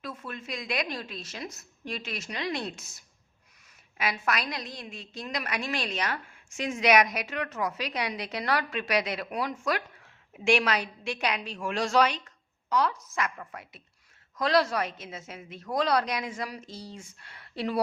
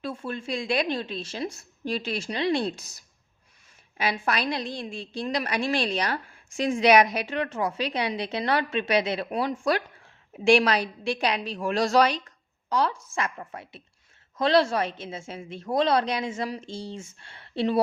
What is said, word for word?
to fulfill their nutritions, nutritional needs. And finally, in the kingdom Animalia, since they are heterotrophic and they cannot prepare their own food, they might they can be holozoic or saprophytic. Holozoic in the sense the whole organism is involved